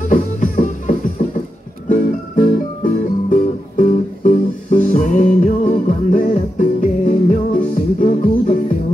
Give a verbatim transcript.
Sueño cuando era pequeño sin preocupación.